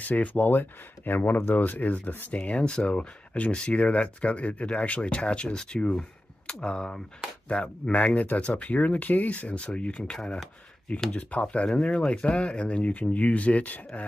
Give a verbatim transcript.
Safe wallet, and one of those is the stand. So as you can see there, that's got it, it actually attaches to um, that magnet that's up here in the case, and so you can kind of you can just pop that in there like that, and then you can use it as